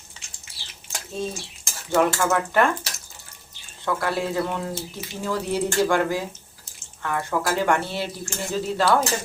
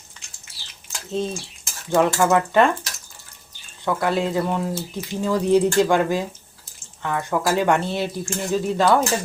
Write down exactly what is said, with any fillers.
এই জলখাবারটা সকালে যেমন টিফিনেও দিয়ে দিতে পারবে, আর সকালে বানিয়ে টিফিনে যদি দাও এটা